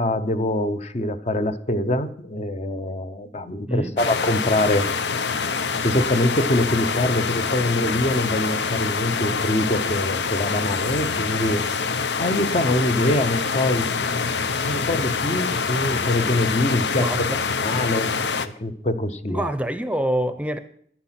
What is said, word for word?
devo uscire a fare la spesa, e, bah, mi Mm. interessava comprare esattamente quello che mi serve, perché poi andrò via non voglio lasciare niente in frigo che, che vada male, quindi aiutano un'idea, non so, non ricordo più, tu per esempio di un piatto Guarda, personale che mi puoi consigliare. guarda, io in,